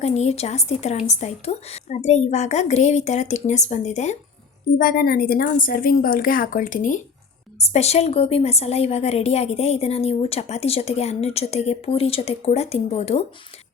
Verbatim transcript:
ನೀರು ಜಾಸ್ತಿ ಥರ ಅನಿಸ್ತಾ ಇತ್ತು, ಆದರೆ ಇವಾಗ ಗ್ರೇವಿ ಥರ ಥಿಕ್ನೆಸ್ ಬಂದಿದೆ. ಇವಾಗ ನಾನು ಇದನ್ನು ಒಂದು ಸರ್ವಿಂಗ್ ಬೌಲ್ಗೆ ಹಾಕ್ಕೊಳ್ತೀನಿ. ಸ್ಪೆಷಲ್ ಗೋಬಿ ಮಸಾಲ ಇವಾಗ ರೆಡಿಯಾಗಿದೆ. ಇದನ್ನು ನೀವು ಚಪಾತಿ ಜೊತೆಗೆ, ಅನ್ನದ ಜೊತೆಗೆ, ಪೂರಿ ಜೊತೆಗೆ ಕೂಡ ತಿನ್ಬೋದು.